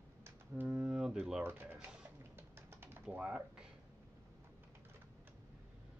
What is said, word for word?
Uh, I'll do lowercase. Black.